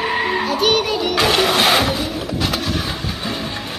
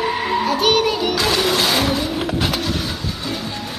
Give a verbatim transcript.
A doo ba doo ba doo ba doo.